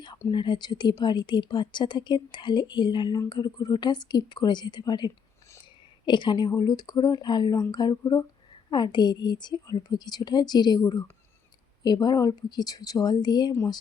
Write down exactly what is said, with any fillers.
আপনারা যদি বাড়িতে বাচ্চা থাকেন তাহলে এই লাল লঙ্কার গুঁড়োটা স্কিপ করে যেতে পারেন। এখানে হলুদ গুঁড়ো, লাল লঙ্কার গুঁড়ো আর দিয়ে দিয়েছি অল্প কিছুটা জিরে গুঁড়ো। এবার অল্প কিছু জল দিয়ে মশলা